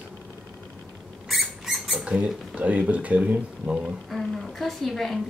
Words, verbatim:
Kan je, kan je bij de carry? Nou. Mhm. Kan je bij een